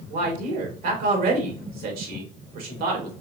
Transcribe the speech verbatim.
"Why, dear, back already," said she, for she thought it was